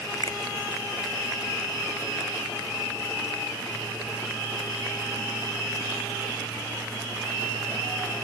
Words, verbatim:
(no speech)